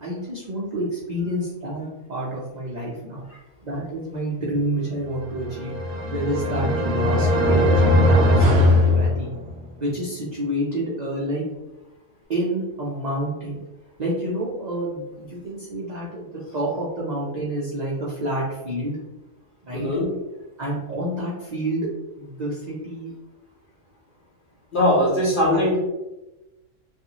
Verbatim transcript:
I just want to experience that part of my life now. That is my dream which I want to achieve. There is that last village that is Satyavati, which is situated uh, like in a mountain. Like you know, uh, you can say that the top of the mountain is like a flat field, right? Mm-hmm. And on that field, the city, No, is this that sounding?